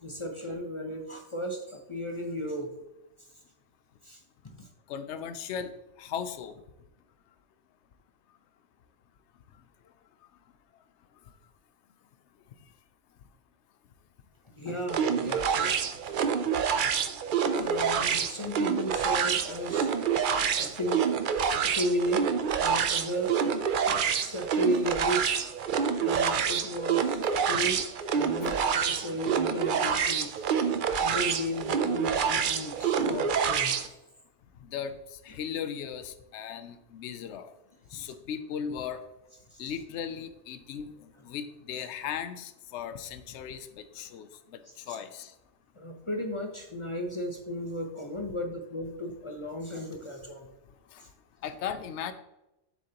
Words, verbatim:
reception when it first appeared in Europe. Controversial, how so? Yeah, uh, some people saw it as effeminate, effeminate and others accepted the rich and it was cheap and not necessarily important they being the cool and short term. That's hilarious and bizarre. So people were literally eating with their hands for centuries by choice. By choice. Uh, pretty much knives and spoons were common, but the food took a long time to catch on. I can't imagine